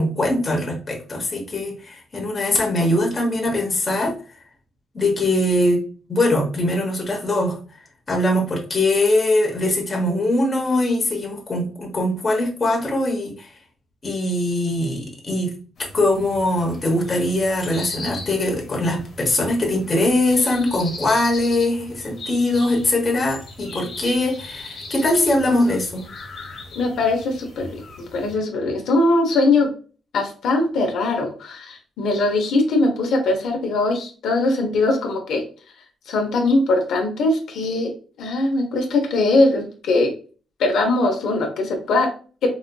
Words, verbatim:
un cuento al respecto, así que en una de esas me ayudas también a pensar de que, bueno, primero nosotras dos hablamos por qué desechamos uno y seguimos con, con cuáles cuatro y, y, y cómo te gustaría relacionarte con las personas que te interesan, con cuáles sentidos, etcétera, y por qué. ¿Qué tal si hablamos de eso? Me parece súper bien, me parece súper bien. Es un sueño bastante raro. Me lo dijiste y me puse a pensar, digo, hoy todos los sentidos como que son tan importantes que ah, me cuesta creer que perdamos uno, que se pueda, que